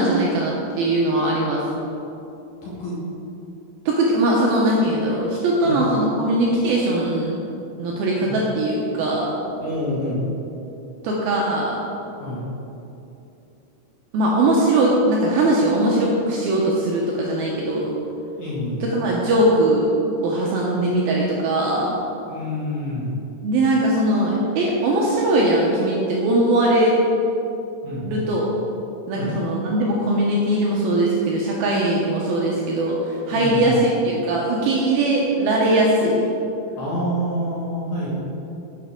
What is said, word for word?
じゃないかなっていうのはあります。得得ってまあその何て言うんだろう、人とのそのコミュニケーションの取り方っていうか、とか、まあ面白いなんか話を面白くしようとするとかじゃないけど、とかまあジョークを挟んでみたりとか、でなんかそのえ面白いやん君って思われると、なんかその何でもコミュニティでもそうですけど社会でもそうですけど入りやすいっていうか受け入れられやすい。